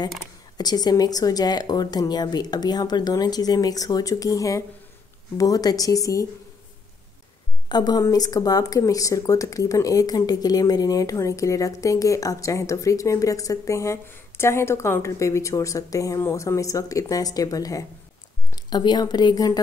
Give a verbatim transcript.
अच्छे से मिक्स हो जाए, और धनिया भी। अब यहाँ पर दोनों चीज़ें मिक्स हो चुकी हैं बहुत अच्छी सी। अब हम इस कबाब के मिक्सचर को तकरीबन एक घंटे के लिए मैरिनेट होने के लिए रख देंगे। आप चाहें तो फ्रिज में भी रख सकते हैं, चाहें तो काउंटर पे भी छोड़ सकते हैं, मौसम इस वक्त इतना स्टेबल है। अब यहाँ पर एक घंटा